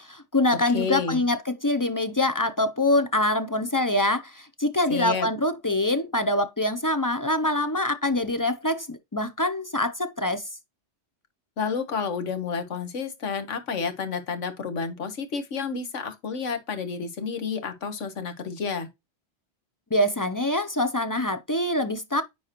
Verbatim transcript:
Gunakan Oke, juga pengingat kecil di meja ataupun alarm ponsel ya. Jika sip. dilakukan rutin pada waktu yang sama, lama-lama akan jadi refleks bahkan saat stres. Lalu kalau udah mulai konsisten, apa ya tanda-tanda perubahan positif yang bisa aku lihat pada diri sendiri atau suasana kerja? Biasanya ya, suasana hati lebih stuck